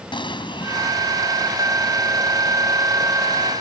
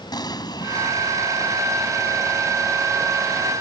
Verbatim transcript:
(no speech)